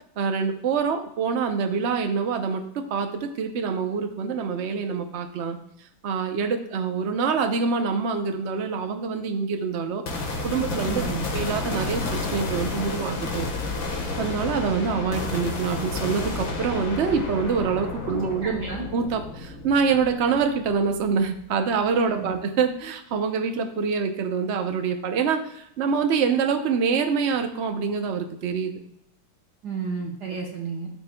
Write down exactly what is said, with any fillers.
அ ரெண்டு போறோம். போனா அந்த விழா என்னவோ அத மட்டும் பார்த்துட்டு, திருப்பி நம்ம ஊருக்கு வந்து நம்ம வேலைய நம்ம பார்க்கலாம். ஆ எடுத் அ ஒரு நாள் அதிகமா நம்ம அங்க இருந்தாலோ, இல்ல அவங்க வந்து இங்க இருந்தாலோ, குடும்பத்தில வந்து தேவையில்லாத நெறைய பிரச்சனைகள் வந்து உருவாகுது. அதனால அத வந்து அவாய்ட் பண்ணிக்கலாம் அப்படின்னு சொன்னதுக்கப்புறம் வந்து, இப்ப வந்து ஓரளவுக்கு குடும்பம் வந்து மூத்தா நான் என்னோட கணவர்கிட்ட தானே சொன்னேன். அது அவரோட பாடு. அவங்க வீட்ல புரிய வைக்கிறது வந்து அவருடைய பாடு. ஏன்னா, நம்ம வந்து எந்த அளவுக்கு நேர்மையா இருக்கோம் அப்படிங்கிறது அவருக்கு தெரியுது. ம். சரியா சொன்னீங்க.